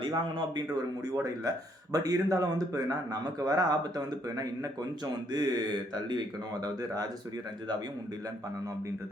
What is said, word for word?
வாங்கணும் அப்படின்ற ஒரு முடிவோட இல்லை. பட் இருந்தாலும் வந்து பார்த்தீங்கன்னா நமக்கு வர ஆபத்தை வந்து பார்த்தீங்கன்னா இன்னும் கொஞ்சம் வந்து தள்ளி வைக்கணும். அதாவது ராஜசூரிய ரஞ்சிதாவையும் உண்டு இல்லைன்னு பண்ணணும் அப்படின்றது